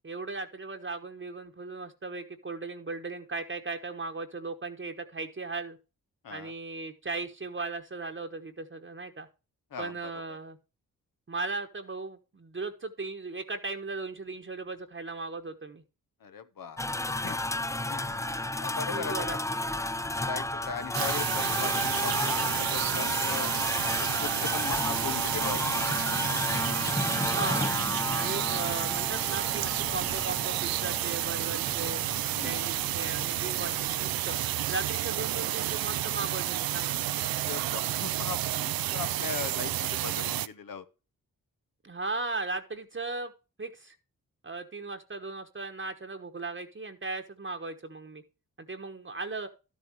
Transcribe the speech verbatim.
एवढं रात्रभर जागून बिगून फुल मस्तपैकी कोल्डड्रिंक बिल्डरिंक काय, काय, काय, काय मागवायचं. लोकांच्या इथं खायचे हाल हां, आणि चाळीसचे वाल असं झालं होतं तिथं सगळं नाही का. पण हां, बरोबर. अ, मला तर भाऊ रोजचं ती एका टाईमला ₹दोनशे तीनशे चं खायला मागवत होतो मी. अरे बापरे! मग कसं करायचं? करायचं काय? आणि त्यावेळेस पैसे वगैरे नव्हते, तर कसं जास्त गोष्टी पण महाग होऊन गेल्या होत्या. हां. आणि अ, म्हणतात ना, की असे कॉम्बो-कॉम्बो पिझ्झाचे, बर्गरचे, सँडविचचे आणि बिल वाटून नुसतं. रात्रीचे दोन दोन, तीन तीन वाजता मागवायचो मी सांगा. एकदम भरपूर आपल्या लाईफमध्ये बदल होऊन गेलेला होता. हां, रात्रीचं फिक्स अ, तीन वाजता दोन वाजता ना अचानक भूक लागायची आणि त्यावेळेसच मागवायचो मग मी. आणि ते मग आलं